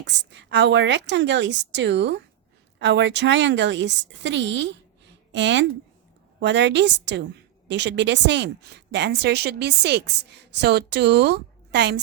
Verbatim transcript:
Next, our rectangle is two, our triangle is three, and what are these two? They should be the same. The answer should be six. So two times